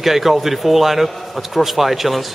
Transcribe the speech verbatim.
Kijken over de voorline-up, het Crossfire Challenge.